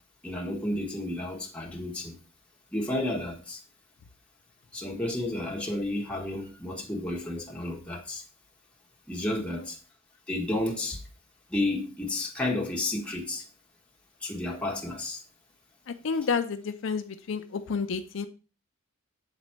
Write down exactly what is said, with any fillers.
in an open dating without admitting. You find out that some persons are actually having multiple boyfriends and all of that. It's just that they don't they it's kind of a secret to their partners. I think that's the difference between open dating